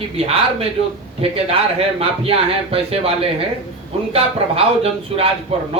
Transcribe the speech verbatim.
बिहार में जो ठेकेदार हैं, माफिया हैं, पैसे वाले हैं, उनका प्रभाव जनसुराज पर न